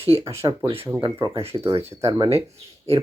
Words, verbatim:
সেই আশার পরিসংখ্যান প্রকাশিত হয়েছে। তার মানে এর